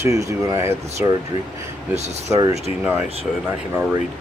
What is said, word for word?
Tuesday when I had the surgery. This is Thursday night, so and I can already